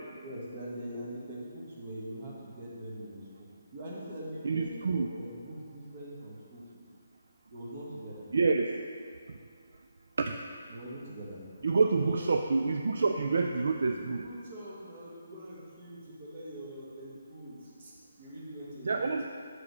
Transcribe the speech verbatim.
Yes, and the, and the textbooks where you have to get them in the school. You and you see that the In the usage school. of textbooks different from school to school. It was not together. Yes. It wasn't together. You go to bookshop, to this bookshop you get the whole textbook. Bookshop, now you go and queue to collect your textbooks. You read twenty. Yeah,